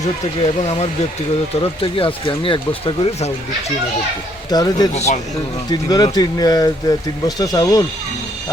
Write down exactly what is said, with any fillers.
থেকে এবং আমার ব্যক্তিগত তরফ থেকে আজকে আমি এক বস্তা করে চাউল দিচ্ছি ওনাদেরকে। তাহলে তিন করে তিন তিন বস্তা চাউল